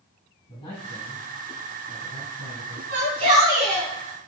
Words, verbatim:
The night game, like the next time,